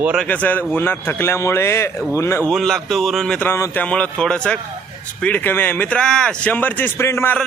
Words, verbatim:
पोरं कसं उन्हात थकल्यामुळे ऊन ऊन लागतो वरून मित्रांनो, त्यामुळं थोडंसं स्पीड कमी आहे. मित्रा शंभरची स्प्रिंट मार